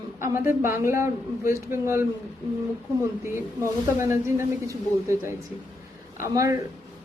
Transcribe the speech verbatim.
আমাদের বাংলা ওয়েস্ট বেঙ্গল মুখ্যমন্ত্রী মমতা ব্যানার্জি নামে কিছু বলতে চাইছি। আমার